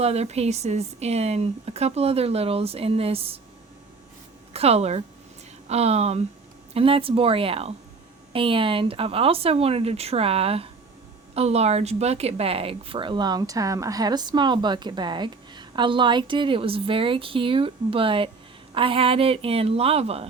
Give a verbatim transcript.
other pieces in a couple other littles in this color, um, and that's Boreal. And I've also wanted to try a large bucket bag for a long time. I had a small bucket bag. I liked it. It was very cute, but I had it in lava,